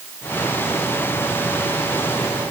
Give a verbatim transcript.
(no speech)